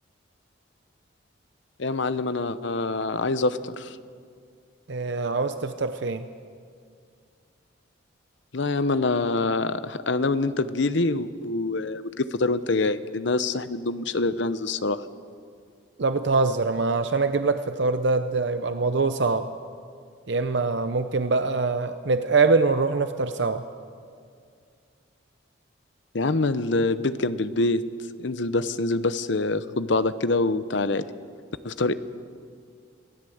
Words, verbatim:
إيه يا معلم، انا آه، عايز افطر. آه، عاوز تفطر فين؟ لا يا عم، انا انا ناوي ان انت تجيلي و- وتجيب فطار وانت جاي، لان انا صاحي من النوم مش قادر انزل الصراحه. لا بتهزر، ما عشان اجيب لك فطار ده, ده يبقى الموضوع صعب. يا اما ممكن بقى نتقابل ونروح نفطر سوا. يا عم البيت جنب البيت، انزل بس انزل بس، خد بعضك كده وتعالى لي. نفطر إيه؟